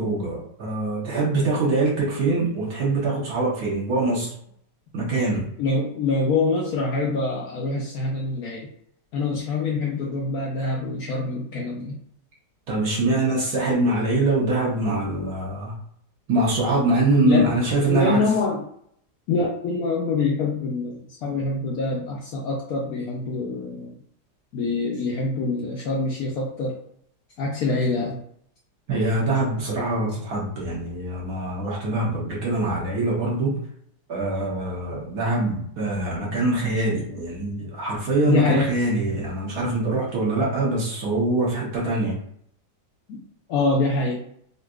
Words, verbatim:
خروجة أه تحب تاخد عيلتك فين وتحب تاخد صحابك فين جوه مصر؟ مكان. لو لو جوه مصر أحب أروح الساحل العالي. أنا وأصحابي نحب نروح بقى دهب وشرم والكلام ده. طب اشمعنى الساحل مع العيلة ودهب مع ال مع الصحاب، مع ان لا، انا شايف انها لأن العكس. هو لا هم هم بيحبوا أصحابي بيحبوا دهب أحسن أكتر، بيحبوا بي- بيحبوا شرم الشيخ أكتر، عكس العيلة يعني. هي دهب بصراحة تتحب، يعني أنا رحت دهب قبل كده مع العيلة برضو. آه، دهب آه، مكان خيالي، يعني حرفيا دي مكان حقيقة. خيالي، يعني أنا مش عارف أنت رحت ولا لأ، بس هو في حتة تانية. اه دي حقيقة.